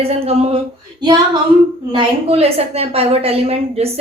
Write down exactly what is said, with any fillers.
कम हो, या हम नाइन को ले सकते हैं पाइवट एलिमेंट, जिससे